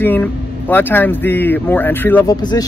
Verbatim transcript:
A lot of times the more entry level position